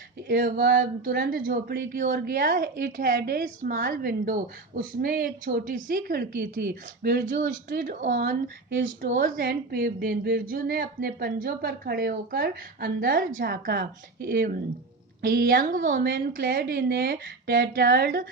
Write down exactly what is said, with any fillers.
वह तुरंत झोपड़ी की ओर गया। It had a small window, उसमें एक छोटी सी खिड़की थी। Birju stood on his toes and peeped इन। बिरजू ने अपने पंजों पर खड़े होकर अंदर झांका। A young woman clad in a tattered